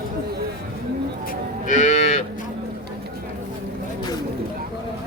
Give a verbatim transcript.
(no speech)